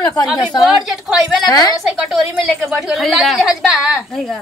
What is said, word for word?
अभी बड़ जेट खोइबे ना तो ऐसे कटोरी में लेके बैठ गेल लागी हजबा